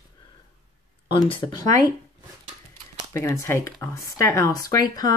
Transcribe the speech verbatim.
onto the plate. We're going to take our, our scraper